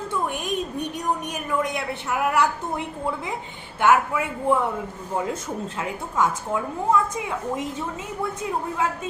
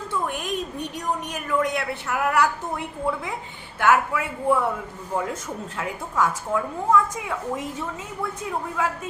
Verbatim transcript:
তো এই ভিডিও নিয়ে লড়ে যাবে, সারা রাত তো ওই করবে। তারপরে বলে সংসারে তো কাজকর্ম আছে, ওই জন্যেই বলছি রবিবার দিন